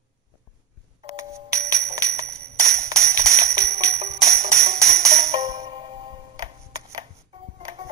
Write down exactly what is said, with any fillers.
(no speech)